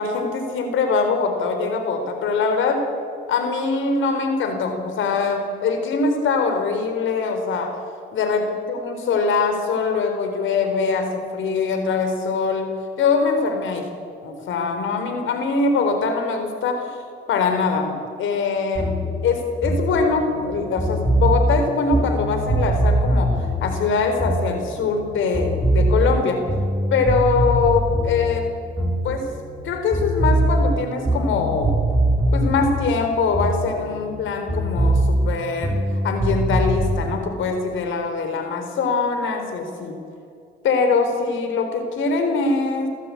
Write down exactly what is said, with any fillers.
la gente siempre va a Bogotá o llega a Bogotá, pero la verdad a mí no me encantó. O sea, el clima está horrible, o sea, de repente un solazo, luego llueve, hace frío y otra vez sol. Yo me enfermé ahí. O sea, no, a mí, a mí Bogotá no me gusta para nada. Eh, es, es bueno, o sea, Bogotá es bueno cuando vas a enlazar como a ciudades hacia el sur de, de Colombia, pero eh, pues creo que eso es más cuando tienes como pues más tiempo, vas en un plan como súper ambientalista, ¿no? Que puedes ir del lado del Amazonas y así. Pero si lo que quieren es